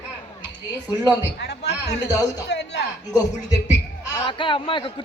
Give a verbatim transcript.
full ఉంది full తాగుతా ఇంకో ఫుల్ తెప్పి అమ్మాయి